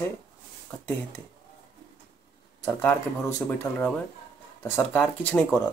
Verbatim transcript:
कते हेतै। सरकार के भरोसे बैठल रहबै तऽ सरकार किछु नहीं करत,